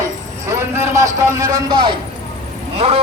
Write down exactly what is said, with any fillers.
সিএনজির master লিরন ভাই